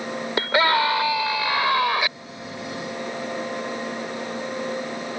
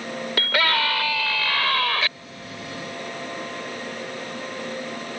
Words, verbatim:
(no speech)